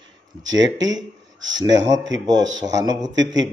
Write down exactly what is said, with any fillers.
jetty स्नेह थिबो सहानुभूति थिबो